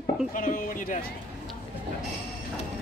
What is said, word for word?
Connor, when you're dead.